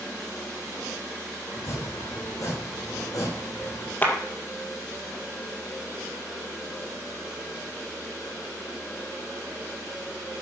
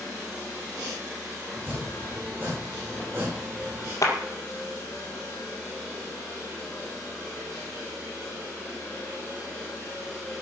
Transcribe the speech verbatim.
(no speech)